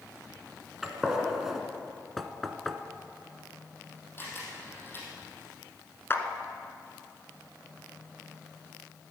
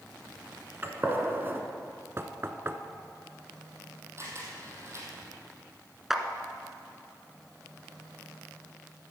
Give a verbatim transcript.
(no speech)